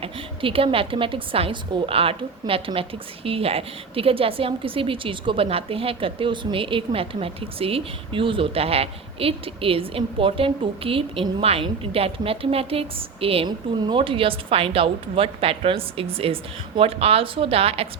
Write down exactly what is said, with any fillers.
ठीक है। Mathematics science और आर्ट मैथमेटिक्स ही है, ठीक है। जैसे हम किसी भी चीज़ को बनाते हैं करते उसमें एक मैथमेटिक्स ही यूज़ होता है। It is important to keep in mind that mathematics M to not just find out what patterns exist but also the